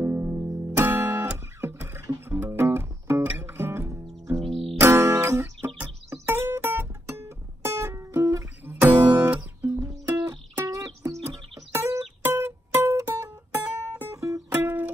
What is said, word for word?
(no speech)